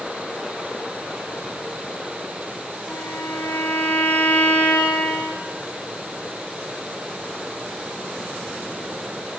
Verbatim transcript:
(no speech)